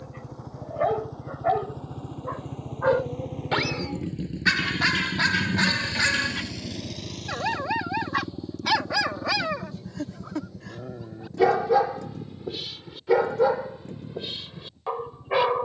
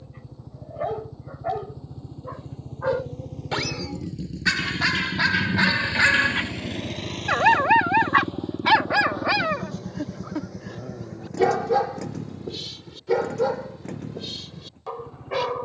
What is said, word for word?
(no speech)